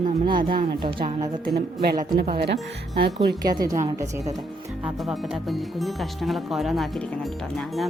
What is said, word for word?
നമ്മൾ അതാണ് കേട്ടോ ചാണകത്തിന് വെള്ളത്തിന് പകരം കുഴിക്കാത്ത ഇതാണ് കേട്ടോ ചെയ്തത്. അപ്പോൾ പപ്പട കുഞ്ഞു കുഞ്ഞു കഷ്ണങ്ങളൊക്കെ ഓരോന്നാക്കിയിരിക്കുന്നുണ്ട് കേട്ടോ. ഞാൻ ആ